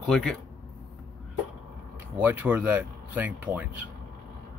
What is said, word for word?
Click it. Watch where that thing points.